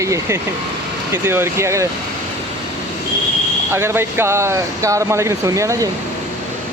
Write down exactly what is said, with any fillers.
ये किसी और की अगर अगर भाई कार कार मालिक ने सुनिया ना जी